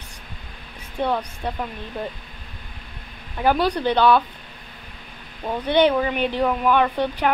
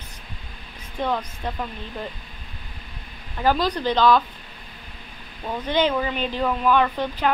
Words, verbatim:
still have stuff on me, but I got most of it off. Well, today we're going to be doing water flip challenge.